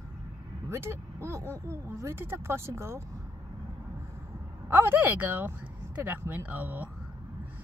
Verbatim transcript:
Where did, where did that person go? Oh, there they go. They that went over.